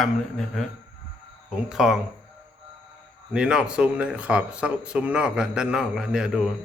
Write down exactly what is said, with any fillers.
เนี่ยฮะหงทองนี่นอกซุ้มเนี่ยขอบซุ้มนอกอ่ะด้านนอกอ่ะเนี่ยดู